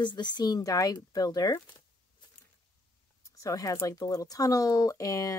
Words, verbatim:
This is the Scene Die Builder. So it has like the little tunnel and